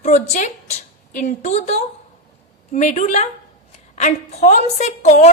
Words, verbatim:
project into the medulla and forms a cord